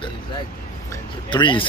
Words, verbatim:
Threes.